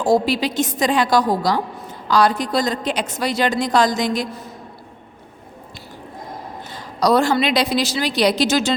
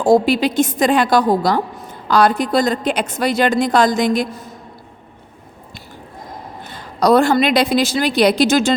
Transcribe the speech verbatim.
O P पे किस तरह का होगा, आर के इक्वल रख के एक्स वाई जेड निकाल देंगे। और हमने डेफिनेशन में किया है कि जो